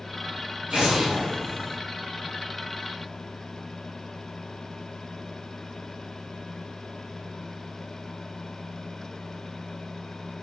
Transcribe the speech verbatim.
(no speech)